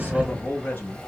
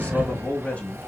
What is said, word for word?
Saw the whole regiment.